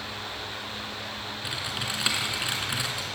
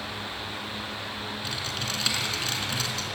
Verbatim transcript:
(no speech)